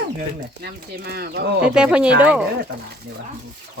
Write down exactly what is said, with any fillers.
น้ำเจมาบ่แต่พ่อใหญ่โดตลาดนี่ว่า